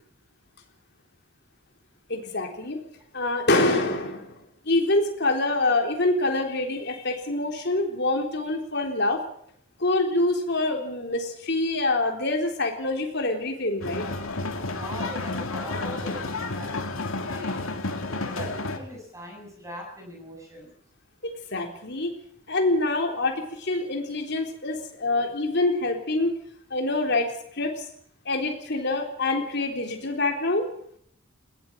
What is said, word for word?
Exactly. Uh, even color, uh, even color grading affects emotion. Warm tone for love, cold blues for mystery. Uh, there's a psychology for every film, right? Effectively science wrapped in emotion. Exactly. And now artificial intelligence is uh, even helping, you know, write scripts, edit thriller, and create digital background.